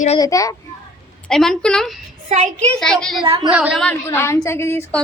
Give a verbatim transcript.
ఈరోజు అయితే ఏమనుకున్నాం సైకిల్ సైకిల్ సైకిల్ తీసుకో